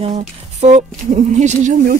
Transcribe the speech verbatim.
Faux. J'ai jamais